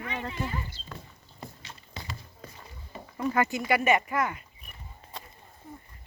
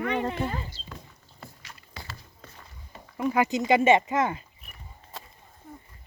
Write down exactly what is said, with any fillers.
มาแล้วค่ะต้องหากินกันแดดค่ะ